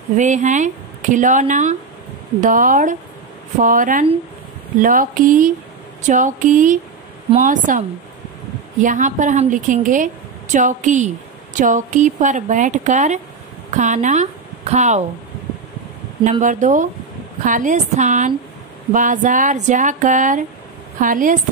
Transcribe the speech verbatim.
वे हैं खिलौना, दौड़, फौरन, लौकी, चौकी, मौसम। यहाँ पर हम लिखेंगे चौकी। चौकी पर बैठकर खाना खाओ। नंबर दो, खालिस्तान, बाजार जाकर खालिस्तान